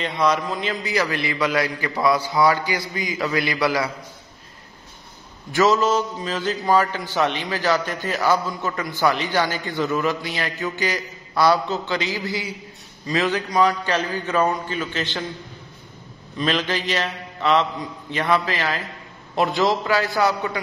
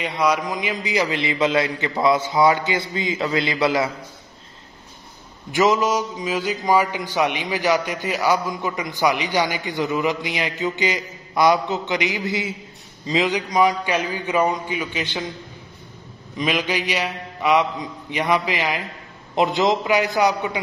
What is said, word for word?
Harmonium भी available है इनके पास, हार्ड केस भी अवेलेबल है। जो लोग म्यूजिक मार्ट टंसाली में जाते थे अब उनको टंसाली जाने की जरूरत नहीं है, क्योंकि आपको करीब ही म्यूजिक मार्ट कैलवी ग्राउंड की लोकेशन मिल गई है। आप यहाँ पे आए और जो प्राइस आपको